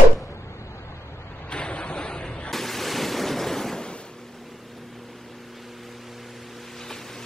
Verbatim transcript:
(no speech)